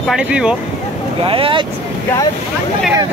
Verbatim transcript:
पानी पीवो guys guys